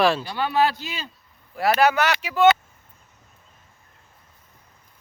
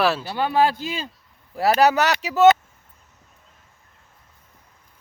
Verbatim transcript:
Tamam Maki. Ya da Maki bu.